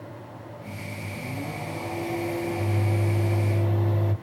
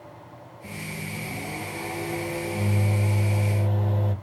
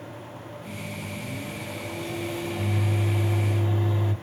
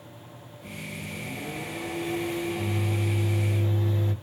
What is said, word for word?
(no speech)